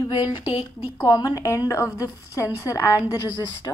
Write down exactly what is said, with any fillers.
will take the common end of the sensor and the resistor